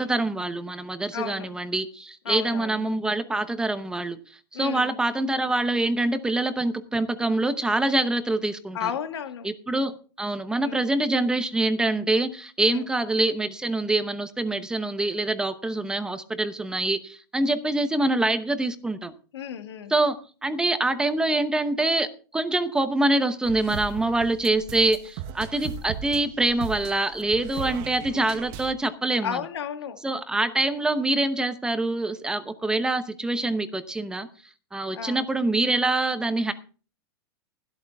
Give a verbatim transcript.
తరం వాళ్ళు. మన మదర్స్ అవును. గానివ్వండి, లేదా మన అవునవును. అమ్మమ్మ వాళ్ళు పాత తరం వాళ్ళు. సో, హ్మ్. వాళ్ళ పాత తరం వాళ్ళు ఏంటంటే పిల్లల పెంక పెంపకంలో చాలా జాగ్రత్తలు తీసుకుంటారు. అవునవును. ఇప్పుడు అవును. మన హ్మ్. ప్రెజెంట్ జనరేషన్ ఏంటంటే, ఏం హ్మ్. కాదులే మెడిసిన్ ఉంది. ఏమన్నొస్తే మెడిసిన్ ఉంది. లేదా డాక్టర్స్ ఉన్నాయి, హాస్పిటల్స్ ఉన్నాయి అని చెప్పేసేసి మనం లైట్‌గా తీసుకుంటాం. హ్మ్. హ్మ్. సో, అంటే ఆ టైంలో ఏంటంటే, కొంచెం కోపమనేదొస్తుంది. మన అమ్మ వాళ్ళు చేసే అతిది అతి ప్రేమ వల్ల, లేదు అంటే అతి జాగ్రత్తో చెప్పలేం మనం. అవునవును. సో, ఆ టైంలో మీరేం చేస్తారు? స్ ఆహ్, ఒకవేళ ఆ సిట్యుయేషన్ మీకొచ్చిందా? ఆహ్, ఆ! వచ్చినప్పుడు మీరెలా దాన్ని హ్యా